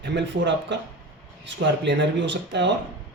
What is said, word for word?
M L four आपका square planar भी हो सकता है और